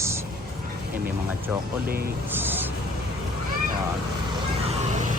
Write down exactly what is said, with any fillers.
Eh, may mga chocolates. Uh,